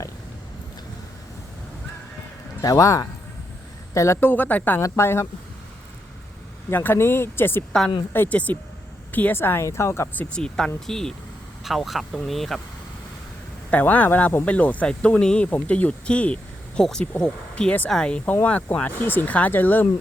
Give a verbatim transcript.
แต่ว่าแต่ละตู้ก็แตกต่างกันไปครับอย่างคันนี้เจ็ดสิบตันเอ้ยเจ็ดสิบ พี เอส ไอ เท่ากับสิบสี่ตันที่เพาขับตรงนี้ครับแต่ว่าเวลาผมไปโหลดใส่ตู้นี้ผมจะหยุดที่หกสิบหก พี เอส ไอ เพราะว่ากว่าที่สินค้าจะเริ่ม